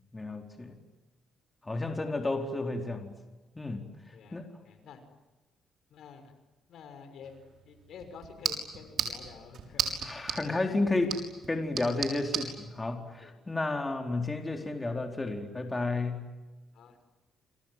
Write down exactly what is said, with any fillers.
了解，好像真的都是会这样子。嗯，那对啊，哎，那那那也也也很高兴可以跟你聊聊很开心可以跟你聊这些事情。好，是，那我们今天就先聊到这里，拜拜。好。